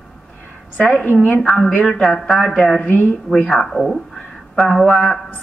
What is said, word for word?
Saya ingin ambil data dari W H O bahwa